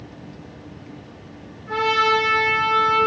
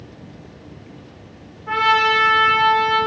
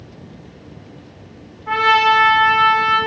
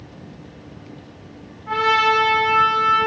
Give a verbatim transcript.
(no speech)